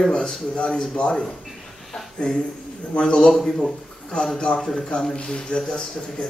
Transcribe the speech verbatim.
us without his body. They, one of the local people got a doctor to come and do the death certificate.